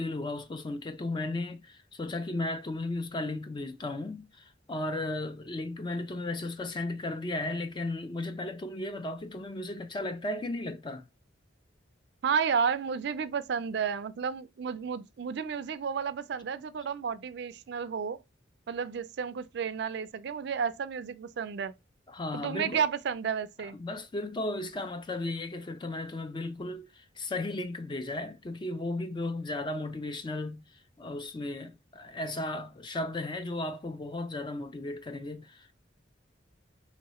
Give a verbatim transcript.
Feel हुआ उसको सुन के, तो मैंने सोचा कि मैं तुम्हें भी उसका लिंक भेजता हूँ। और लिंक मैंने तुम्हें वैसे उसका सेंड कर दिया है, लेकिन मुझे पहले तुम ये बताओ कि तुम्हें म्यूजिक अच्छा लगता है कि नहीं लगता। हाँ यार, मुझे भी पसंद है। मतलब मुझ, मुझ, मुझे म्यूजिक वो वाला पसंद है जो थोड़ा मोटिवेशनल हो, मतलब जिससे हम कुछ प्रेरणा ले सके, मुझे ऐसा म्यूजिक पसंद है। तो हाँ तुम्हें क्या बिल्कुल। पसंद है वैसे? बस फिर तो इसका मतलब यही है कि फिर तो मैंने तुम्हें बिल्कुल सही लिंक भेजा है, क्योंकि वो भी बहुत ज्यादा मोटिवेशनल, उसमें ऐसा शब्द है जो आपको बहुत ज्यादा मोटिवेट करेंगे।